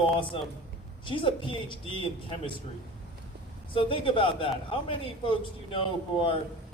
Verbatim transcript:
awesome. She's a P H D in chemistry. So think about that. How many folks do you know who are